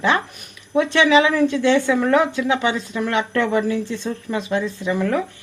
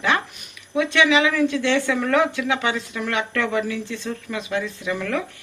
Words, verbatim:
వచ్చే నెల నుంచి దేశంలో చిన్న పరిశ్రమలు, అక్టోబర్ నుంచి సూక్ష్మ పరిశ్రమలు